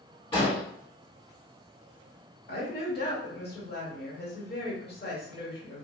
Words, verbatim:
I have no doubt that Mister Vladimir has a very precise notion of